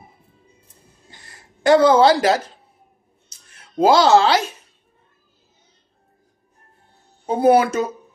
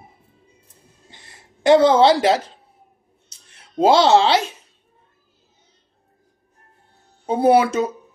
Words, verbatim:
Ever wondered why umuntu